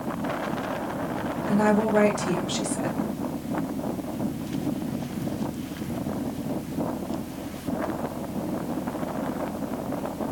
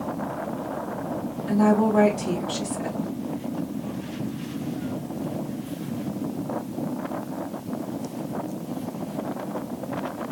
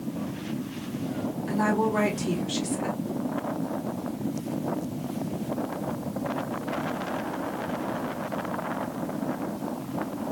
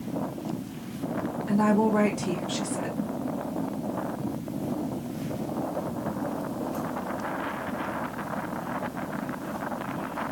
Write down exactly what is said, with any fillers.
And I will write to you, she said.